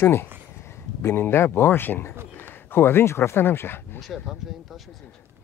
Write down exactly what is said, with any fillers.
Tony, been in that bush and... Oh, I didn't you craft an amsha.